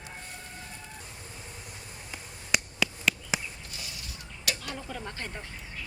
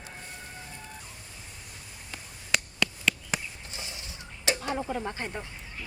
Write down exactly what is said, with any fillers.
ভালো করে মাখাই দাও।